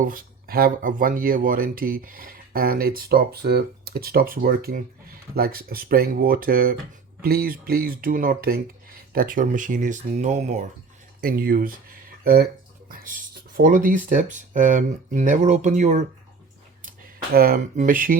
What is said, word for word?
have a one year warranty, and it stops uh, it stops working, like spraying water. Please please do not think that your machine is no more in use. Uh, follow these steps. Um, never open your um, machine